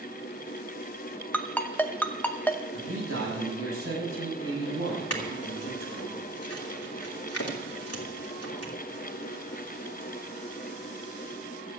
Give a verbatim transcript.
He died in the year seventeen eighty-one at the age of twenty-eight.